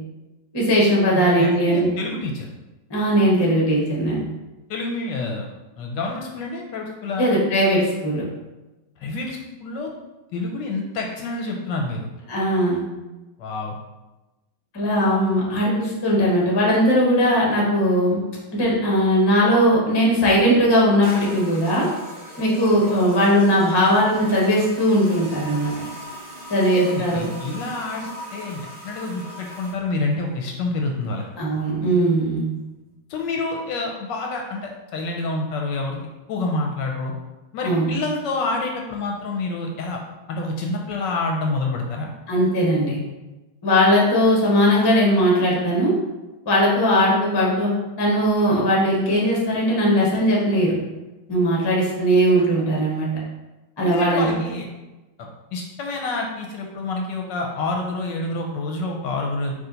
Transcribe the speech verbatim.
విశేషణ పదాలేంటి అని. తెలుగు టీచర్. ఆ! నేను తెలుగు టీచర్‌నే. తెలుగు మీ ఆహ్, గవర్నమెంట్ స్కూలా అండి? ప్రైవేట్ స్కూలా? లేదు ప్రైవేట్ స్కూలు. ప్రైవేట్ స్కూల్‌లో తెలుగుని ఇంత ఎక్సలెంట్‌గా చెప్తున్నారు మీరు. ఆ! వావ్! అలా హ్మ్, అనిపిస్తుంటానన్నమాట. వాళ్ళందరూ గూడా నాకు అంటే ఆహ్, నాలో నేను సైలెంట్‌గా ఉన్నప్పటికి గూడా మీకు ఆహ్, వాళ్ళు నా భావాలను చదివేస్తూ ఉంటుంటారనమాట. మీకు చదివేస్తారు. ఇలా ఆడితే డెఫినిట్‌గా గుర్తుపెట్టుకుంటారు. మీరంటే ఒక ఇష్టం పెరుగుతుంది వాళ్ళకి. అవును. హ్మ్. సో, మీరు ఆహ్, బాగా అంటే సైలెంట్‌గా ఉంటారు. ఎవరితో ఎక్కువగా మాట్లాడరు. మరి అవును. పిల్లలతో ఆడేటప్పుడు మాత్రం మీరు ఎలా? అంటే ఒక చిన్న పిల్లలా ఆడడం మొదలుపెడతారా? అంతేనండి. వాళ్ళతో సమానంగా నేను మాట్లాడతాను. వాళ్ళతో ఆడుతూ, పాడుతూ నన్ను వాళ్ళు ఇంకేం చేస్తారంటే నన్ను లెసన్ చెప్పనీయరు. నువ్వు మాట్లాడిస్తూనే ఉంటుంటారనమాట. అలా ఎందుకంటే వాళ్ళని వాళ్ళకి ఆహ్, ఇష్టమైన టీచర్ ఎప్పుడు మనకి ఒక ఆరుగురో, ఏడుగురో ఒక రోజులో ఒక ఆరుగురు